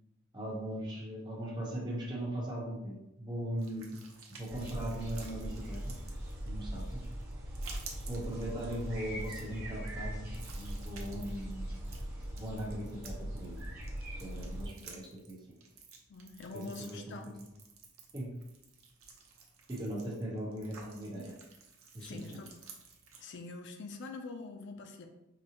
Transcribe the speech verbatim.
alguns, alguns passatempos que eu não faço há algum tempo. Vou, vou comprar uma bicicleta, como sabes. Vou aproveitar e vou, vou sair em carro de casa e vou, vou andar com a bicicleta sobre as florestas e assim. É uma boa sugestão. Sim. E tu não sei se tens alguma ideia. Sim, estou. Sim, eu este fim de semana vou, vou passear.